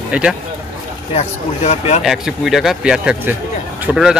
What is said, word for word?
এটা একশো কুড়ি টাকা পেয়ার একশো কুড়ি টাকা পেয়ার থাকছে ছোটটা